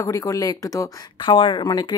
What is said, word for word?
ঘুরি করলে একটু তো খাওয়ার মানে